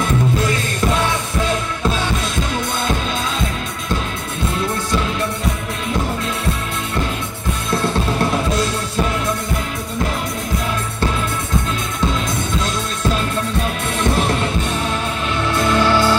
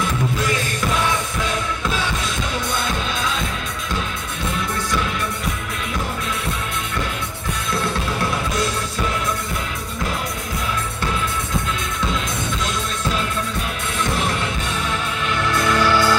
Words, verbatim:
(no speech)